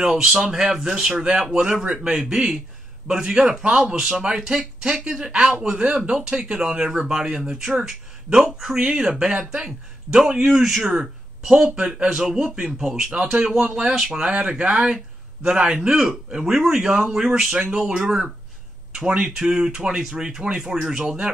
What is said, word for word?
You know, some have this or that, whatever it may be. But if you got a problem with somebody, take take it out with them. Don't take it on everybody in the church. Don't create a bad thing. Don't use your pulpit as a whooping post. Now, I'll tell you one last one. I had a guy that I knew, and we were young, we were single, we were twenty-two, twenty-three, twenty-four years old, and that